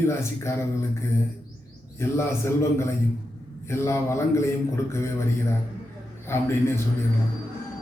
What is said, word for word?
ராசிக்காரர்களுக்கு எல்லா செல்வங்களையும் எல்லா வளங்களையும் கொடுக்கவே வருகிறார் அப்படின்னு சொல்லிடலாம்.